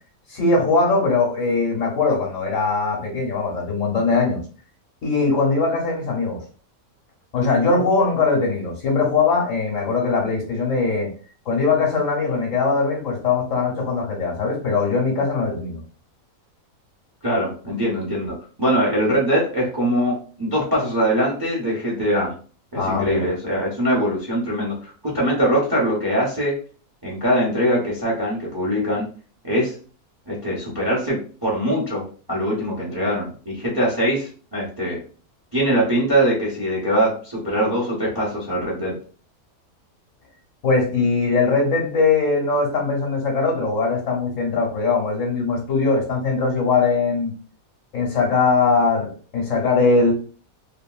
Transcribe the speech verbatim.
Sí he jugado, pero eh, me acuerdo cuando era pequeño, vamos, hace un montón de años, y cuando iba a casa de mis amigos. O sea, yo el juego nunca lo he tenido. Siempre jugaba, eh, me acuerdo que en la PlayStation de... Cuando iba a casa de un amigo y me quedaba a dormir, pues estábamos toda la noche jugando al G T A, ¿sabes? Pero yo en mi casa no lo he tenido. Claro, entiendo, entiendo. Bueno, el Red Dead es como dos pasos adelante de G T A. Es Ah, increíble, o ok. sea, es una evolución tremenda. Justamente Rockstar lo que hace en cada entrega que sacan, que publican, es este, superarse por mucho a lo último que entregaron. Y G T A seis este, tiene la pinta de que sí, de que va a superar dos o tres pasos al Red Dead. Pues, y del Red Dead de- no están pensando en sacar otro, o ahora están muy centrados, porque como es del mismo estudio, están centrados igual en, en sacar, en sacar el,